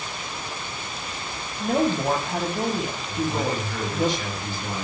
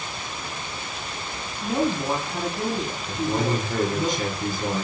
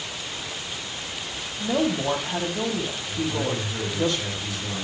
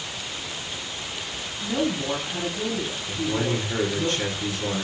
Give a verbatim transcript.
Melbourne, Patagonia. He No one heard of Champions Line.